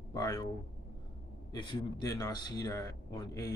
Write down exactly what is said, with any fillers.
bio. If you did not see that on A